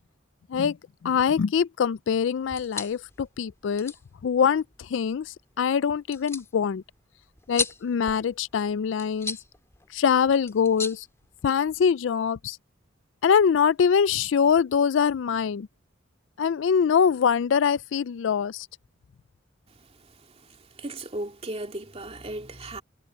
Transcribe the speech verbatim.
Like, I keep comparing my life to people who want things I don't even want, like marriage timelines, travel goals, fancy jobs, and I'm not even sure those are mine. I mean, no wonder I feel lost. It's okay, Adipa. It